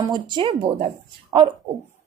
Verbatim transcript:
समुच्चय बोधक। और